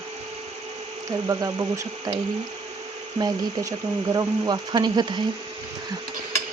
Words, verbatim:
तर बघा, बघू शकता ही मॅगी त्याच्यातून गरम वाफा निघत आहेत.